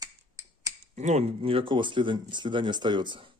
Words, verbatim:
ну, никакого следа, следа не остается.